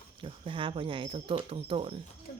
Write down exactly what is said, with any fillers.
ไปหาพ่อใหญ่ตรงโต๊ะตรงโต๊ะ